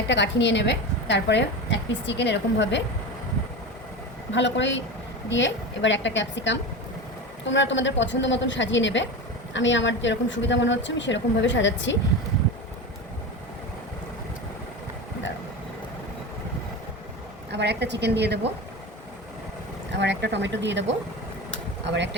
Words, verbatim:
একটা কাঠি নিয়ে নেবে, তারপরে এক পিস চিকেন এরকমভাবে ভালো করে দিয়ে এবার একটা ক্যাপসিকাম তোমরা তোমাদের পছন্দ মতন সাজিয়ে নেবে। আমি আমার যেরকম সুবিধা মনে হচ্ছে আমি সেরকমভাবে সাজাচ্ছি। আবার একটা চিকেন দিয়ে দেবো, আবার একটা টমেটো দিয়ে দেবো, আবার একটা